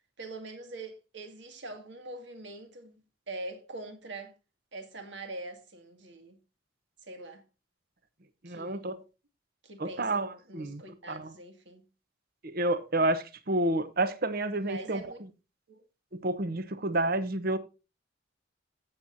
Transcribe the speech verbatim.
Pelo menos e- existe algum movimento é, contra essa maré, assim, de, sei lá, Não, que, to- que pensa total, nos assim, coitados, total. enfim. Eu, eu acho que, tipo, acho que também às vezes a gente Mas tem um é muito. pouco, um pouco de dificuldade de ver o